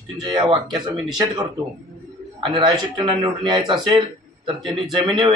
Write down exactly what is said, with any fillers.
शेट्टींच्या या वाक्याचा मी निषेध करतो आणि राय शेट्टींना निवडून यायचं असेल तर त्यांनी जमिनी